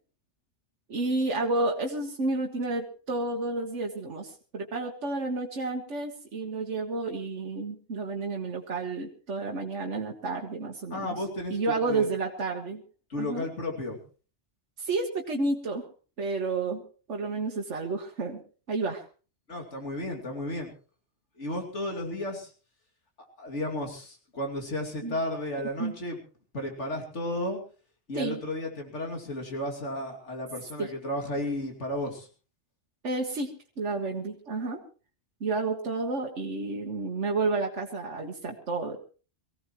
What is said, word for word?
Y hago, eso es mi rutina de todos los días, digamos. Preparo toda la noche antes y lo llevo y lo venden en mi local toda la mañana, en la tarde, más o Ah, vos menos. Y tenés yo tu, hago desde tu, la tarde. tu local Ajá. propio. Sí es pequeñito, pero por lo menos es algo. Ahí va. No, está muy bien, está muy bien. Y vos todos los días, a- digamos, cuando se hace tarde a la noche, preparás todo y al otro Sí, día temprano se lo llevas a, a la persona que sí. trabaja ahí para vos. Eh, sí, la vendí. Ajá. Yo hago todo y me vuelvo a la casa a alistar todo.